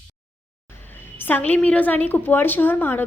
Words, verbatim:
सांगली, मिरज आणि कुपवाड शहर महानगर